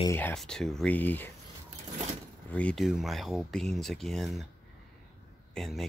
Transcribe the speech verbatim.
may have to re redo my whole beans again and make